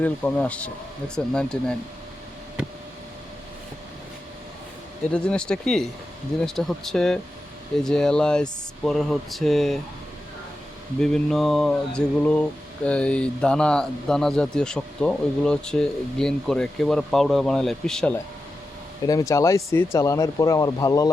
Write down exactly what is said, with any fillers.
Reel কমে আসছে দেখছেন নাইনটি নাইন। এটা জিনিসটা কি, জিনিসটা হচ্ছে এই যে এলাইচ, পরে হচ্ছে বিভিন্ন যেগুলো এই দানা দানা জাতীয় শক্ত ওইগুলো হচ্ছে গ্লিন করে একেবারে পাউডার বানাইলে পিসালায়। এটা আমি চালাইছি, চালানোর পরে আমার ভালো